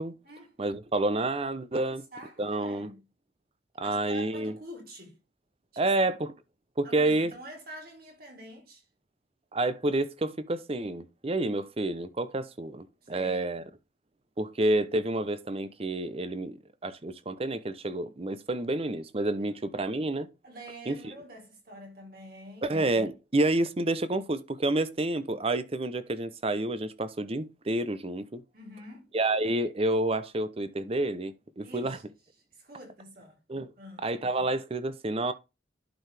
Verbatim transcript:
mas não falou nada, Exatamente. então Mas você vai ficando aí. curte. Tipo, É, por- porque ah, aí, então mensagem minha pendente. aí por isso que eu fico assim. E aí, meu filho, qual que é a sua? Sei. É, porque teve uma vez também que ele me. Acho que eu te contei, né? Que ele chegou. Mas foi bem no início, mas ele mentiu pra mim, né? Lembro Enfim. dessa história também. É, e aí isso me deixa confuso, porque ao mesmo tempo, aí teve um dia que a gente saiu, a gente passou o dia inteiro junto, Uhum. e aí eu achei o Twitter dele e fui lá. Ixi, escuta só. Hum. Aí tava lá escrito assim,